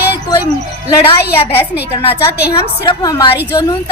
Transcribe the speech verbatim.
कोई लड़ाई या बहस नहीं करना चाहते, हम सिर्फ हमारी जो न्यूनतम